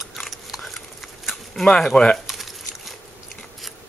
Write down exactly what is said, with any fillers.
うまいこれ。